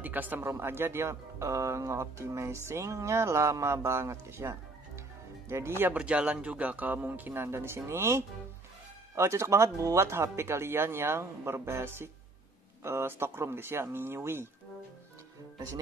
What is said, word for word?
di custom ROM aja dia uh, nge-optimizingnya lama banget guys ya. Jadi ya berjalan juga kemungkinan, dan di sini uh, cocok banget buat H P kalian yang berbasic uh, stock ROM guys ya, M I U I. Di sini